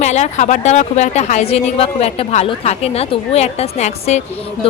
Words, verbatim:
মেলার খাবার দাবার খুব একটা হাইজেনিক বা খুব একটা ভালো থাকে না, তবুও একটা স্ন্যাক্সের